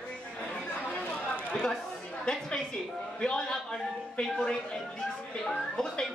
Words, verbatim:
Because let's face it, we all have our favorite and least most favorite.